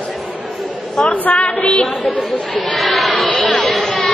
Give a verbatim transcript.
Forza Adri!